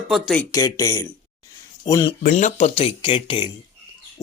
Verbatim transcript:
விண்ணப்பத்தை கேட்டேன் உன் விண்ணப்பத்தை கேட்டேன்